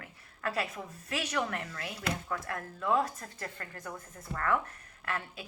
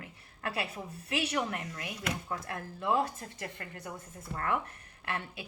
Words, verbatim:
Okay, for visual memory, we have got a lot of different resources as well. Um, it